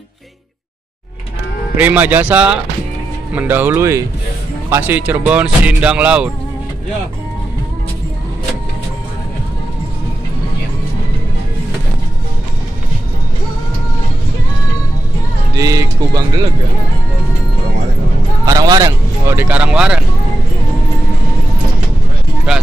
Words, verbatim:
Prima Jasa mendahului. Bekasi Cirebon Sindang Laut. Ya. Di Kubang Deleg ya? Karangwareng. Oh, di Karangwareng.